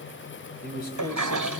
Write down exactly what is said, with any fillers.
He was called